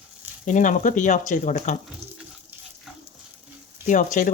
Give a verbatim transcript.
ഇനി നമുക്ക് തീ ഓഫ് ചെയ്ത് കൊടുക്കാം. തീ ഓഫ് ചെയ്ത്